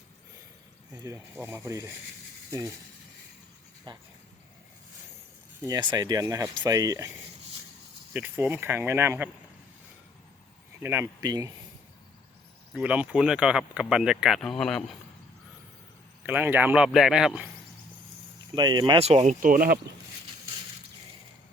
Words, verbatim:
นี่ออกมาพอดีเลยนี่ปากนี่ใส่เดือนนะครับใส่เป็ดโฟมขังแม่น้ำครับแม่น้ำปิงอยู่ลำพูนแล้วก็ครับกับบรรยากาศของเขานะครับกำลังยามรอบแรกนะครับได้ไม้สองตัวนะครับ